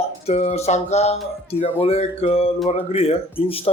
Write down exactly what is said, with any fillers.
Tersangka tidak boleh ke luar negeri ya, instan